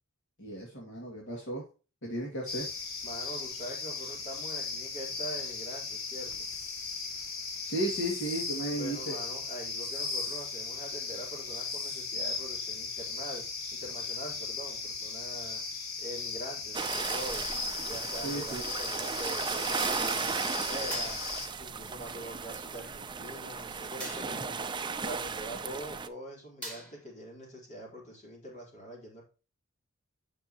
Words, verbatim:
¿Y eso, mano? ¿Qué pasó? ¿Qué tienes que hacer? Mano, tú sabes que nosotros estamos en la clínica esta de migrantes, ¿cierto? Sí, sí, sí, tú me Bueno, dijiste. mano, ahí lo que nosotros hacemos es atender a personas con necesidad de protección internal, internacional, perdón, personas eh, migrantes, sobre todo, ya sean Sí, sí. migrantes provenientes de países de origen o frontera, incluso material de, de asilo. Nosotros intentamos atender a todos, todos esos migrantes que tienen necesidad de protección internacional aquí en